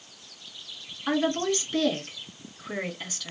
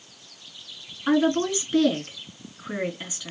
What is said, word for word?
"Are the boys big?" queried Esther.